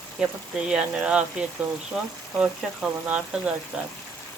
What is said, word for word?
Yapıp da yiyenlere afiyet olsun. Hoşça kalın arkadaşlar.